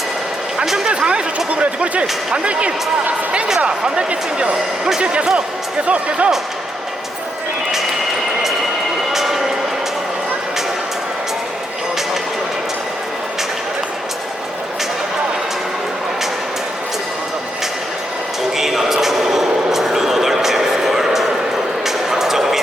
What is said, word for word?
안정된 상황에서 초급을 해야지. 그렇지. 반대끼 당겨라. 반대끼 당겨. 그렇지. 계속 계속 계속.